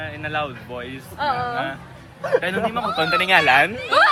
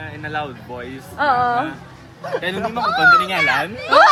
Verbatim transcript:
In a Loud Voice. Oo. Pero hindi mo ko konta ni ngalan.